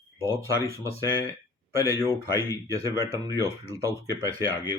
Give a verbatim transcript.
बहुत सारी समस्याएँ पहले जो उठाई, जैसे वेटरनरी हॉस्पिटल था, उसके पैसे आगे